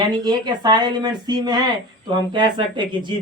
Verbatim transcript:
यानी ए के सारे एलिमेंट सी में है तो हम कह सकते हैं कि जी